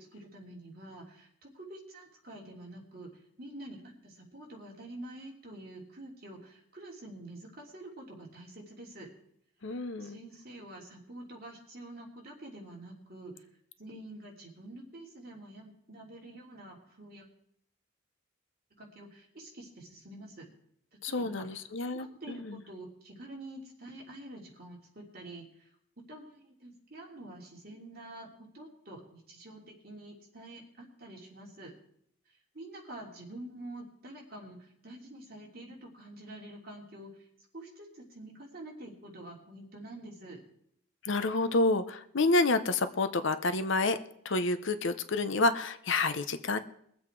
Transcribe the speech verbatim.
つけるためには、特別扱いではなく、みんなに合ったサポートが当たり前という空気をクラスに根付かせることが大切です。うん。先生はサポートが必要な子だけではなく、全員が自分のペースで学べるような工夫や声かけを意識して進めます。例えば、そうなんですね。困っているうん。ことを気軽に伝え合える時間を作ったり、お互いに助け合うのは自然なことと日常的に伝え合ったりします。みんなが自分も誰かも大事にされていると感じられる環境を少しずつ積み重ねていくことがポイントなんです。なるほど。みんなに合ったサポートが当たり前という空気を作るには、やはり時間